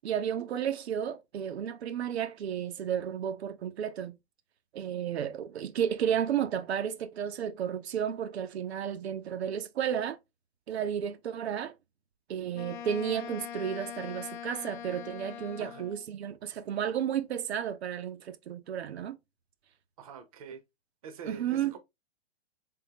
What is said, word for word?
y había un colegio, eh, una primaria que se derrumbó por completo. Eh, y que querían como tapar este caso de corrupción porque al final dentro de la escuela la directora eh, tenía construido hasta arriba su casa, pero tenía aquí un jacuzzi, y un, o sea, como algo muy pesado para la infraestructura, ¿no? Ajá, ok. Ese, ese, Uh-huh.